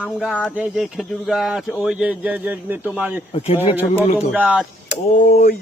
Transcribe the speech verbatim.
আম গাছ, এই যে খেজুর গাছ, ওই যে তোমার কদম গাছ, ওই